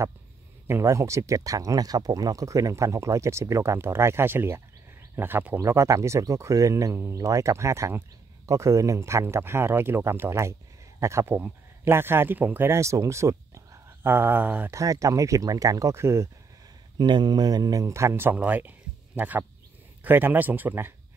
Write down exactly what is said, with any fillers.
ครับหนึ่งร้อยหกสิบเจ็ดถังนะครับผมเนาะก็คือ หนึ่งพันหกร้อยเจ็ดสิบ กิโลกรัมต่อไร่ค่าเฉลี่ยนะครับผมแล้วก็ต่ำที่สุดก็คือหนึ่งร้อยกับห้าถังก็คือ หนึ่งพัน กับห้าร้อยกิโลกรัมต่อไร่นะครับผมราคาที่ผมเคยได้สูงสุดถ้าจำไม่ผิดเหมือนกันก็คือ หนึ่งหมื่นหนึ่งพันสองร้อย นะครับเคยทำได้สูงสุดนะ